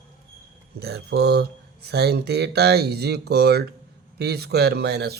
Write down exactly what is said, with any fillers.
Therefore, sin theta is equal to p square minus